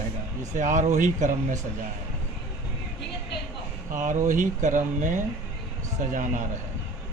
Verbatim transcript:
जिसे आरोही क्रम में सजाए, आरोही क्रम में सजाना रहे।